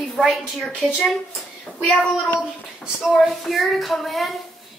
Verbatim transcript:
right into your kitchen. We have a little store here to come in